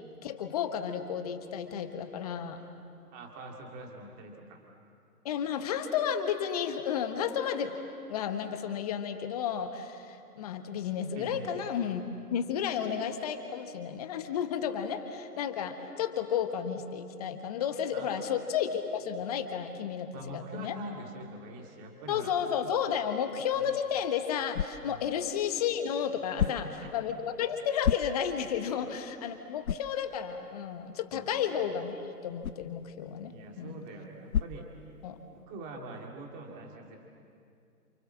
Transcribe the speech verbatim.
結構豪華な旅行で行きたいタイプだから。あ、ファーストクラス乗ったりとか。いや、まあファーストは別に、うん、ファーストまではなんかそんな言わないけど、まあビジネスぐらいかな、うん、ビジネスぐらいお願いしたいかもしれないねとかね、なんかちょっと豪華にしていきたいかな。どうせほらしょっちゅう行ける場所じゃないから、君らと違ってね。そうそうそうそうだよ。目標の時点でさ、もう エルシーシー のとかさ、まあ、別にバカにしてるわけじゃないんだけど、あの目標だから、うん、ちょっと高い方がいいと思ってる、目標はね。いやそうだよね。やっぱり僕はまあ旅行とも対象